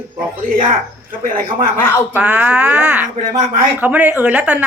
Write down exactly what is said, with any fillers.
บอกเขาดิย่าเขาเป็นอะไรเขามากไหมป้าเป็นอะไรมากไหมเขาไม่ได้เอ่ยรัตนา